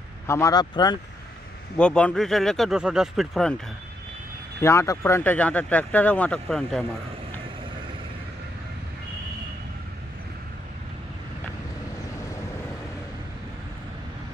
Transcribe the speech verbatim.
हमारा फ्रंट वो बाउंड्री से लेकर दो सौ दस फीट फ्रंट है, यहाँ तक फ्रंट है, जहाँ तक ट्रैक्टर है वहाँ तक फ्रंट है हमारा।